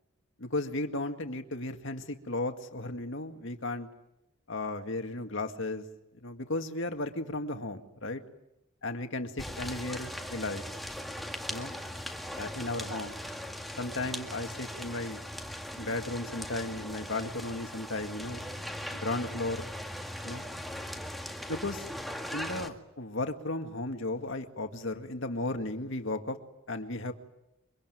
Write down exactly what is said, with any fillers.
because we don't need to wear fancy clothes, or you know we can't uh, wear you know glasses, you know because we are working from the home, right? And we can sit anywhere we like, you know uh, in our home. Sometimes I sit in my bedroom, sometime in my balcony, sometime you know ground floor, you know. Because in the work from home job I observe, in the morning we woke up and we have